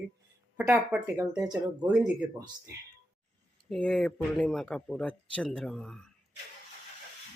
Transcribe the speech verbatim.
फटाफट निकलते हैं, चलो गोविंद जी के पहुँचते हैं। ये पूर्णिमा का पूरा चंद्रमा।